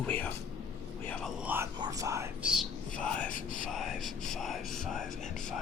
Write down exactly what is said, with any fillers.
We have we have a lot more fives. Five, five, five, five, and five.